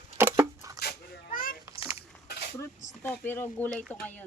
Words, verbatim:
Fruits to, pero gulay to ngayon.